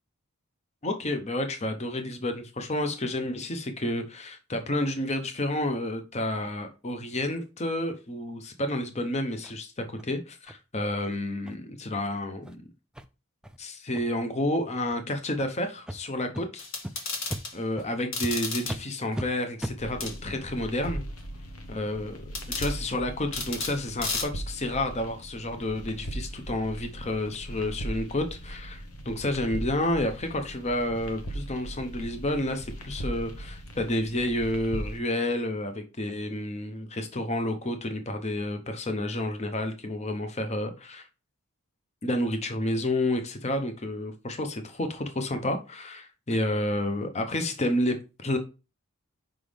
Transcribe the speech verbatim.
Ok, bah ouais, tu vas adorer Lisbonne. Franchement, moi, ce que j'aime ici, c'est que t'as plein d'univers différents. Euh, t'as Orient, ou c'est pas dans Lisbonne même, mais c'est juste à côté. Euh, c'est dans, c'est en gros un quartier d'affaires sur la côte, euh, avec des édifices en verre, et cetera. Donc très très moderne. Euh, tu vois, c'est sur la côte, donc ça c'est sympa parce que c'est rare d'avoir ce genre de d'édifice tout en vitre euh, sur sur une côte. Donc ça j'aime bien. Et après quand tu vas euh, plus dans le centre de Lisbonne, là c'est plus euh, t'as des vieilles euh, ruelles euh, avec des hum, restaurants locaux tenus par des euh, personnes âgées en général qui vont vraiment faire euh, de la nourriture maison, et cetera. Donc euh, franchement c'est trop trop trop sympa. Et euh, après si t'aimes les plats